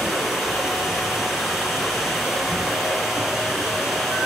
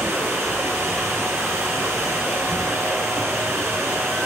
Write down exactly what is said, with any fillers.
(no speech)